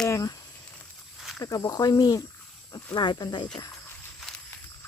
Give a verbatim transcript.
แดงแต่ก็บ่ค่อยมีหลายปานใดจ้ะ